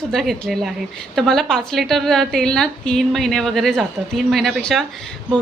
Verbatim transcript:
सुद्धा घेतलेलं आहे. तर मला पाच लिटर तेल ना तीन महिने वगैरे जातं. तीन महिन्यापेक्षा